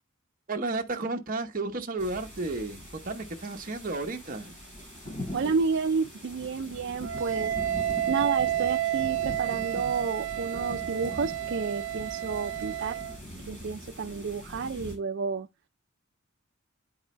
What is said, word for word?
Hola Nata, ¿cómo estás? Qué gusto saludarte. Contame, ¿qué estás haciendo ahorita? Hola Miguel, bien, bien, pues nada, estoy aquí preparando unos dibujos que pienso pintar, que pienso también dibujar y luego